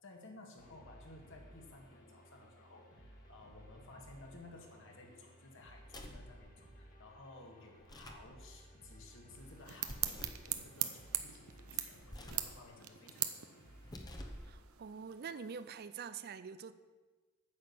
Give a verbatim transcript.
在在那时候吧，就是在第三天早上的时候，呃，我们发现到就那个船还在走，就在海中在那边走，然后有好几十只这个海龟，这个那个画面真的非常。哦，那你没有拍照下来留作